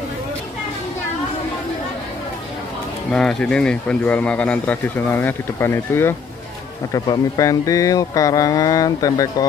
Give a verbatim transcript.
Nah, sini nih penjual makanan tradisionalnya di depan itu ya. Ada bakmi pentil, karangan, tempe kol.